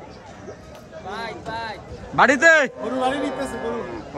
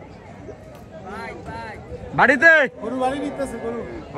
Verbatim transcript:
বাড়িতে গরু বাড়ি নিতেছে গরু